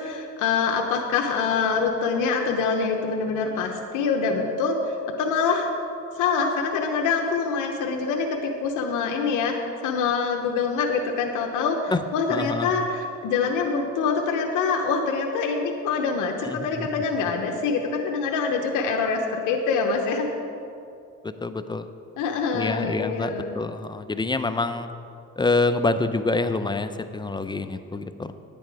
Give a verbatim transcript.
eee, apakah, eee, rutenya atau jalannya itu bener-bener pasti, udah betul, atau malah salah. Karena kadang-kadang aku lumayan sering juga nih ketipu sama ini ya, sama Google Map gitu kan, tahu-tahu, wah Heeh heeh. ternyata jalannya buntu, atau ternyata, wah ternyata ini kok ada macet, Mhm kok tadi mhm. katanya nggak ada sih, gitu kan kadang-kadang ada juga error yang seperti itu ya, Mas, ya. Betul betul. Iya Heeh, iya, Mbak, iya. betul, heeh. Jadinya memang, eee, ngebantu juga ya lumayan sih teknologi ini tuh, gitu.